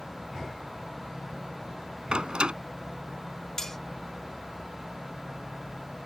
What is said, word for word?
(no speech)